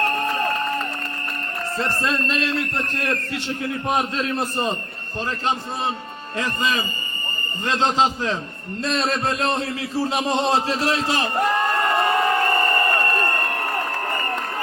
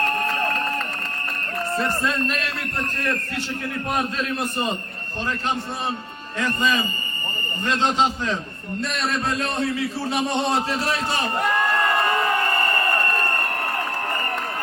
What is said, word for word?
Це все не мій пакет, фішки не пардерімосот. Порекамсон, ефем, ведотафем. Не ребельоги мікурна мого, ти дрейто.